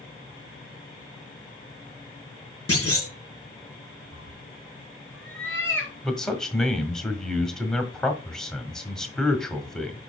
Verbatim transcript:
But such names are used in their proper sense in spiritual things.